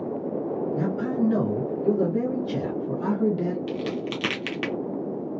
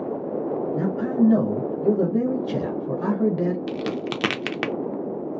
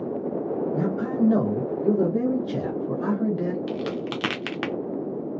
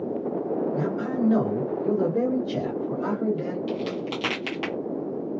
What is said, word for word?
Now I know you're the very chap, for I heard Daddy...